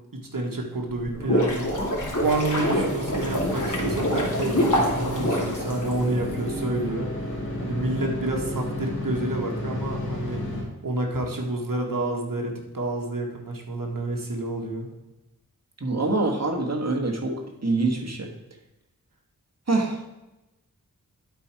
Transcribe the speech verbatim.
içten içe kurduğu bir plan. O an ne düşünüyorsun? Sadece onu yapıyor, söylüyor. Millet biraz saftirik gözüyle bakıyor ama hani ona karşı buzları daha hızlı eritip daha hızlı yakınlaşmalarına vesile oluyor. Ama harbiden öyle, çok ilginç bir şey. Heh.